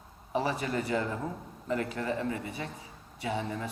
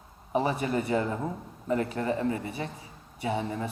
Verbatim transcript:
Allah Celle Celaluhu meleklere emredecek, cehenneme